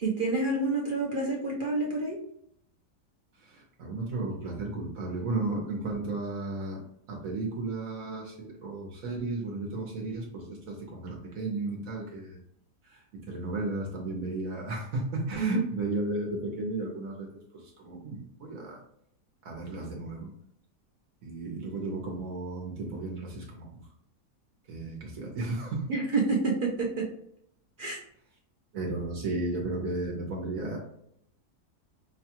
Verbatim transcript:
¿Y tienes algún otro placer culpable por ahí? ¿Algún otro placer culpable? Bueno, en cuanto a, a películas eh, o series, bueno, yo tengo series pues de estas de cuando era pequeño y tal, que, y telenovelas también veía, veía de, de pequeño y algunas veces pues como "Mm, voy a, a verlas de nuevo". Y, y luego llevo como un tiempo viéndolas y es como, "Uf, ¿qué, qué estoy haciendo?". Pero sí, yo creo que me pondría